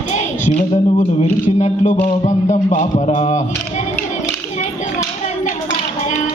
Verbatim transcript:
శివధనువును విరిచినట్లు భవబంధం బాపరా